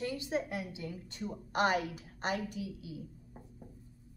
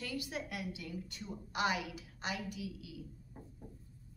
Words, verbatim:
change the ending to I D E, I D E.